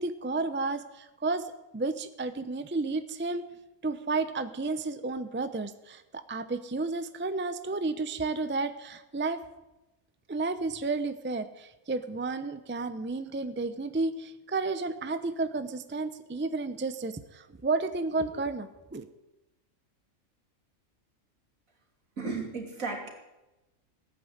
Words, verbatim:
the Kauravas, cause which ultimately leads him to fight against his own brothers. The epic uses Karna's story to shadow that life Life is rarely fair, yet one can maintain dignity, courage, and ethical consistency even in justice. What do you think on Karna? Exactly.